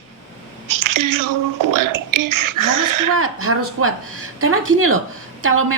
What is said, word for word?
So kuat, yes. Harus kuat, harus kuat. Karena gini loh, kalau